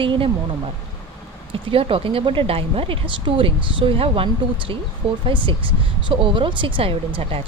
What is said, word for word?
in a monomer. If you are talking about a dimer, it has two rings. So you have one, two, three, four, five, six. So overall six iodines attached.